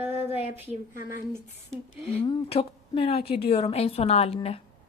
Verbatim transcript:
da yapayım hemen bitsin. Hmm, çok merak ediyorum en son halini.